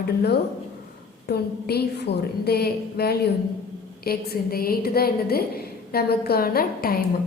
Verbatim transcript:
Modulo twenty four இந்த value X இந்த eight தான் என்னது நமக்கான டைம்.